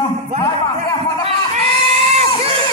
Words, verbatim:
Vai, vai, vai.